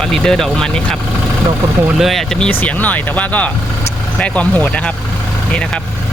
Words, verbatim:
ลีดเดอร์ดอกมันนี่ครับดอกโหดเลยอาจจะมีเสียงหน่อยแต่ว่าก็ได้ความโหดนะครับนี่นะครับ